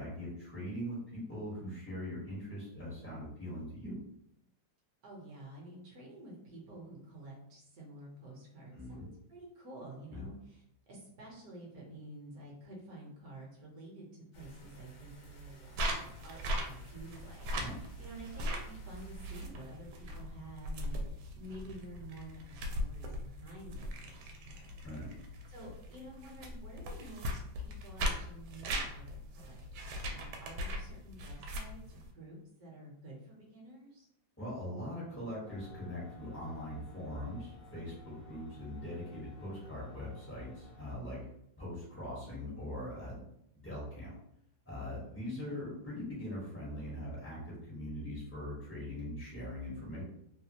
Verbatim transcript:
idea of trading with people who share your interest uh, sound appealing to you? Oh, yeah. I mean, trading with people who collect similar postcards Hmm. sounds pretty cool, you Yeah. know, especially if it means I could find cards related to places I visited or art I do like. Oh, You know, and I think it'd be fun to see what other people have and maybe learn more about the stories behind those postcards. right. So, you know, I'm wondering, where do most people actually meet other collectors? Are there certain websites or groups that are good for beginners? Well, a lot of collectors connect through online forums, Facebook groups, and dedicated postcard websites uh, like Post Crossing or uh, Delcamp. Uh, these are pretty beginner friendly and have active communities for trading and sharing information.